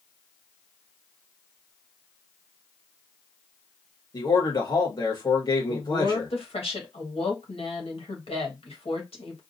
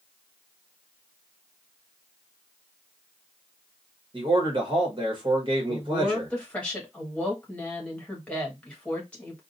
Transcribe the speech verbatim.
The order to halt, therefore, gave The me roar of pleasure. the freshet awoke Nan in her bed before daybreak.